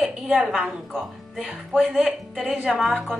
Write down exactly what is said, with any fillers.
Ir al banco después de tres llamadas con